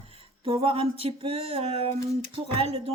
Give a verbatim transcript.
On peut voir un petit peu euh, pour elle. Donc,